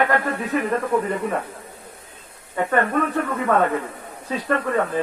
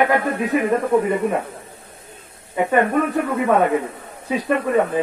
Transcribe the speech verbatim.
টাকার যে দিছে এটা তো কোটি টাকা না, একটা অ্যাম্বুলেন্সের রোগী মারা গেলে সিস্টেম করে আমরা